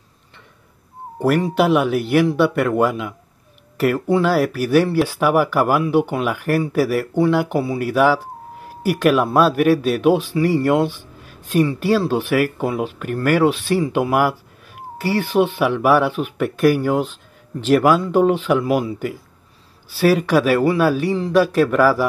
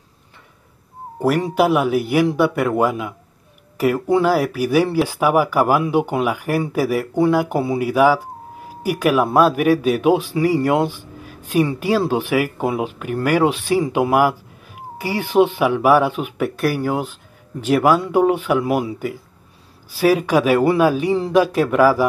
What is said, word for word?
Cuenta la leyenda peruana que una epidemia estaba acabando con la gente de una comunidad y que la madre de dos niños, sintiéndose con los primeros síntomas, quiso salvar a sus pequeños llevándolos al monte, cerca de una linda quebrada